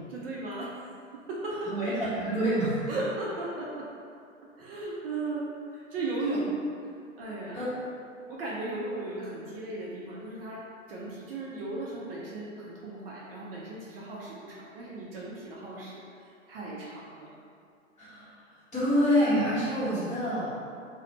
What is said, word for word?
这对吗？我也感觉不对吧。这游泳，哎呀，嗯我感觉游泳有一个很鸡肋的地方，就是它整体就是游的时候本身很痛快，然后本身其实耗时不长，但是你整体的耗时太长了。对，而且我觉得